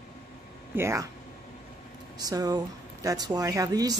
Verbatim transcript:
yeah, so that's why I have these.